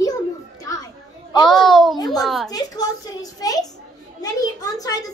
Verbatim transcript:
He almost died. It oh was, it my! It was this close to his face. And then he untied the